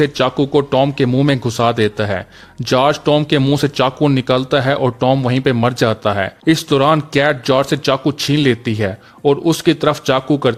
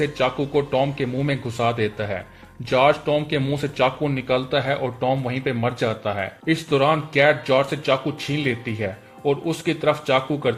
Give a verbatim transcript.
चाकू को टॉम के मुंह में घुसा देता है। जॉर्ज टॉम के मुंह से चाकू निकलता है और टॉम वहीं पे मर जाता है। इस दौरान कैट जॉर्ज से चाकू छीन लेती है और उसकी तरफ चाकू करती